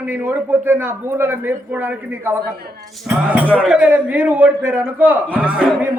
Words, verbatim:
నేను ఓడిపోతే నా భూములను మేపుకోవడానికి నీకు అవకాశం. ఒకవేళ మీరు ఓడిపోయారు అనుకో,